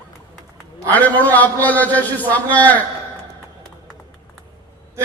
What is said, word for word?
आणि म्हणून आपला ज्याच्याशी सामना आहे